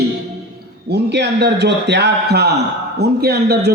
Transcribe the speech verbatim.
उनके अंदर जो त्याग था, उनके अंदर जो